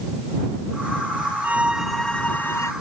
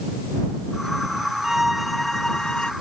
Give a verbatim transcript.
(no speech)